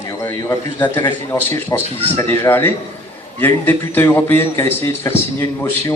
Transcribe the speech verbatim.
Il y aurait, il y aurait plus d'intérêt financier, je pense qu'ils y seraient déjà allés. Il y a une députée européenne qui a essayé de faire signer une motion